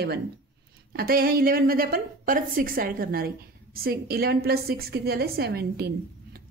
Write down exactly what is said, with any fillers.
Eleven. आता ह्या eleven मध्ये आपण परत सिक्स ऍड करणार आहे. सिक्स इलेवन प्लस सिक्स किती झाले सेव्हन्टीन.